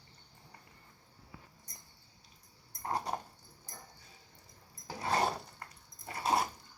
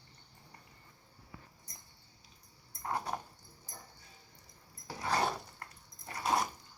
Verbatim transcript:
(no speech)